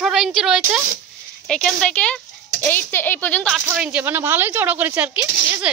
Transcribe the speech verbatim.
আঠারো ইঞ্চি রয়েছে, এখান থেকে এই এই পর্যন্ত আঠারো ইঞ্চি, মানে ভালোই চড়া করেছে আর কি, ঠিক আছে।